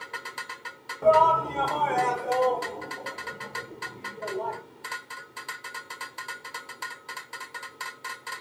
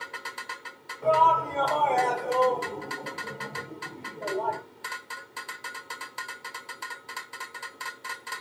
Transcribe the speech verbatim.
(no speech)